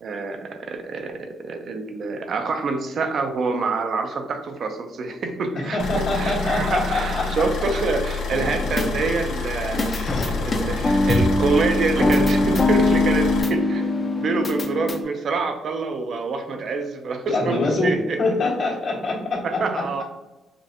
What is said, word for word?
آه، اخو احمد السقا وهو مع العروسه بتاعته في الاسانسير. شفت الحته اللي هي ال- الكوميديا اللي كانت اللي كانت بينه وبين مراته وبين صلاح عبد الله و- واحمد عز في لما مسوا الاسانسير. آه.